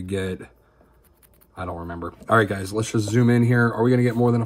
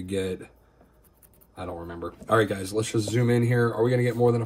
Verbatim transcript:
get, I don't remember. All right, guys, let's just zoom in here. Are we going to get more than a